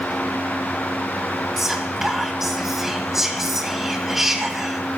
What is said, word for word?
Sometimes the things you see in the shadow